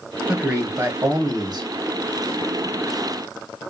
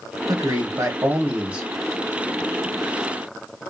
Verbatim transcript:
Agreed, by all means.